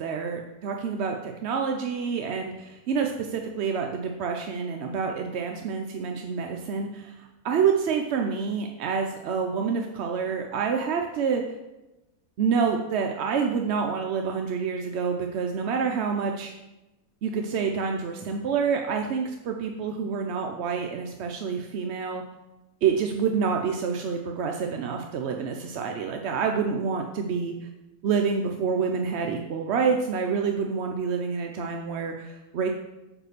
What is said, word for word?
They're talking about technology and, you know, specifically about the depression and about advancements. You mentioned medicine. I would say for me, as a woman of color, I have to note that I would not want to live one hundred years ago, because no matter how much you could say times were simpler, I think for people who were not white and especially female, it just would not be socially progressive enough to live in a society like that. I wouldn't want to be living before women had equal rights, and I really wouldn't want to be living in a time where rape